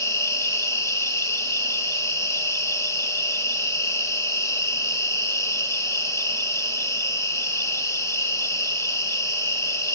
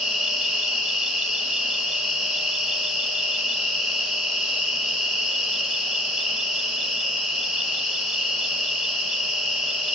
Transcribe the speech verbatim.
(no speech)